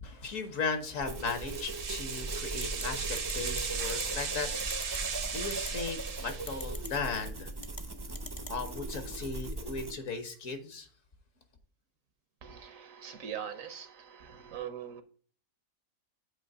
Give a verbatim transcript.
Few brands have managed to create massive face like that. Do you think McDonald's brand um, would succeed with today's kids? To be honest, um,